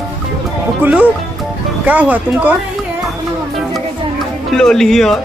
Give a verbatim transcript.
कुल्लू क्या हुआ तुमको? लो लिया।